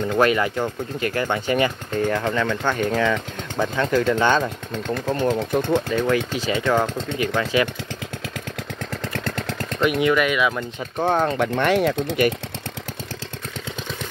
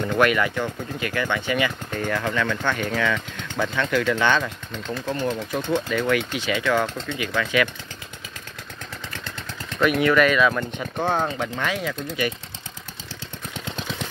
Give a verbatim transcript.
Mình quay lại cho cô chú chị các bạn xem nha. Thì hôm nay mình phát hiện bệnh tháng tư trên lá rồi. Mình cũng có mua một số thuốc để quay chia sẻ cho cô chú chị các bạn xem. Có nhiêu đây là mình xịt có bình máy nha cô chú chị.